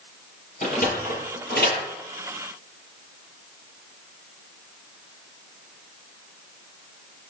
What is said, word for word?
(no speech)